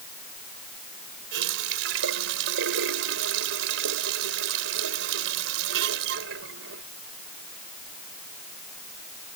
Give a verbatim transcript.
(no speech)